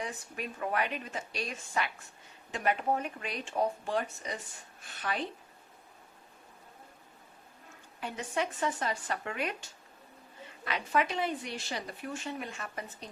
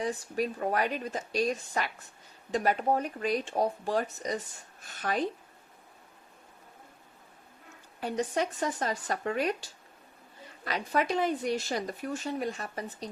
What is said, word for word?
has been provided with the air sacs. The metabolic rate of birds is high and the sexes are separate, and fertilization, the fusion will happen in